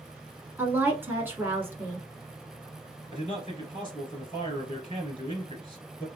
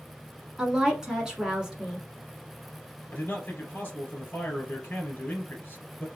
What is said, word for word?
A light touch roused me. I did not think it possible for the fire of their cannon to increase, but